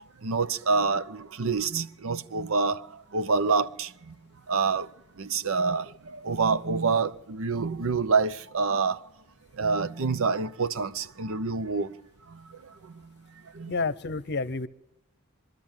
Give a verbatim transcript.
not uh, replaced, not over overlapped uh, with uh, over over real real life uh, uh, things that are important in the real world. Yeah, absolutely agree with